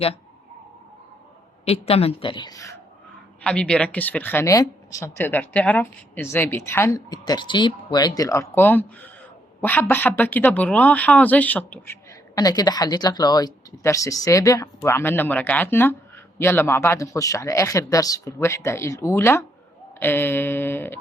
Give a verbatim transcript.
التمن تلاف. حبيبي ركز في الخانات عشان تقدر تعرف ازاي بيتحل الترتيب، وعد الارقام وحبة حبة كده بالراحة زي الشطور. انا كده حليت لك لغاية الدرس السابع وعملنا مراجعاتنا. يلا مع بعض نخش على اخر درس في الوحدة الاولى. آه